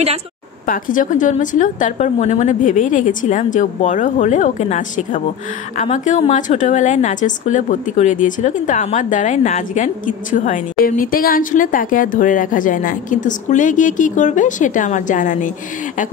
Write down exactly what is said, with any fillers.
পাখি যখন জন্মেছিল তারপর মনে মনে ভেবেই রেখেছিলাম যে ও বড় হলে ওকে নাচ শেখাবো। আমাকেও মা ছোটবেলায় নাচের স্কুলে ভর্তি করিয়ে দিয়েছিল, কিন্তু আমার দ্বারাই নাচ গান কিচ্ছু হয়নি। এমনিতে গান শুনলে তাকে আর ধরে রাখা যায় না, কিন্তু স্কুলে গিয়ে কি করবে সেটা আমার জানা নেই। এখন